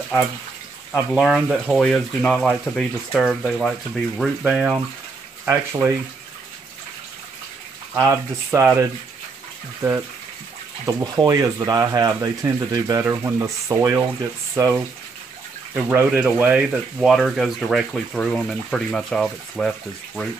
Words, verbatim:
I've, I've learned that Hoyas do not like to be disturbed. They like to be root bound. Actually, I've decided that the Hoyas that I have, they tend to do better when the soil gets so eroded away that water goes directly through them and pretty much all that's left is root